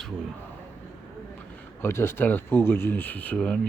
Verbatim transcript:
Chociaż teraz pół godziny ćwiczyłem